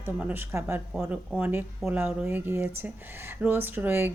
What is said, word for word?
তো মানুষ খাবার পর অনেক পোলাও রয়ে গিয়েছে, রোস্ট রয়ে